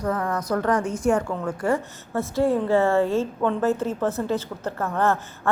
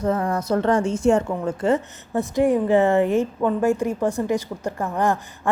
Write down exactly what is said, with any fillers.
நான் சொல்கிறேன், அது ஈஸியாக இருக்கும் உங்களுக்கு. ஃபஸ்ட்டு இவங்க eight one by three percentage கொடுத்துருக்காங்களா,